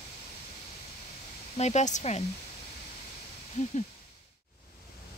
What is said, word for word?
My best friend.